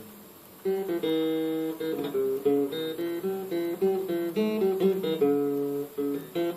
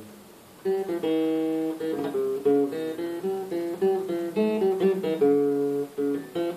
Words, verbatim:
(no speech)